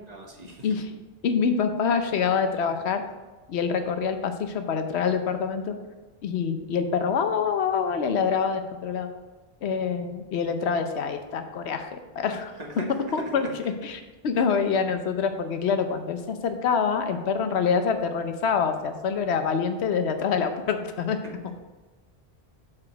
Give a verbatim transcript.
Ah, sí. Y, y mi papá llegaba de trabajar y él recorría el pasillo para entrar al departamento y, y el perro ¡guau, guau, guau, guau! Le ladraba del otro lado. Eh, y él entraba y decía, ahí está, coraje, perro. Porque no veía a nosotros, porque claro, cuando él se acercaba, el perro en realidad se aterrorizaba, o sea, solo era valiente desde atrás de la puerta.